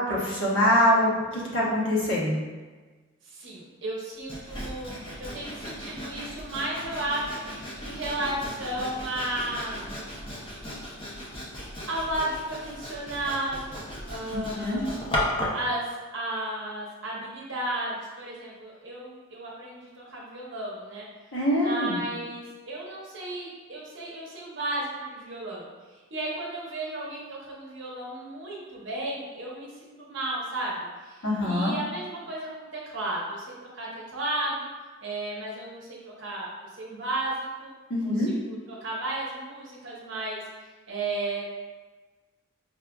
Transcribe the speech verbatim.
profissional? O que está acontecendo? Sim, eu sinto, eu tenho sentido isso mais, eu acho, em relação a, ao lado profissional, uhum. as, as habilidades. Por exemplo, eu, eu aprendi a tocar violão, né? Uhum. Mas eu não sei, eu sei, eu sei o básico do violão. E aí, quando eu vejo alguém tocando violão muito bem, eu me sinto mal, sabe? E a Uhum. mesma coisa com teclado. Eu sei tocar teclado, é, mas eu não sei tocar, eu sei o básico, consigo Uhum. tocar várias músicas, mas é,